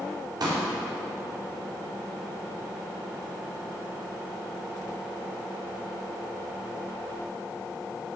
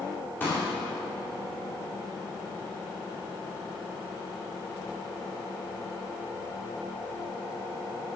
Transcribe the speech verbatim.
(no speech)